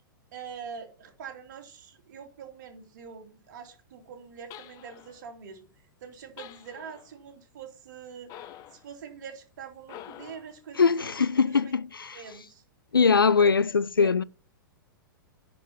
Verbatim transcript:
Uh, repara, nós, eu pelo menos, eu acho que tu, como mulher, também deves achar o mesmo. Estamos sempre a dizer, ah, se o mundo fosse, se fossem mulheres que estavam no poder, as coisas iam ser simplesmente diferentes. E há, boa essa cena.